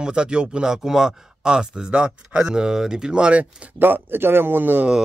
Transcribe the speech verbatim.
învățat eu până acum astăzi, da? Hai să din filmare, da? Deci avem un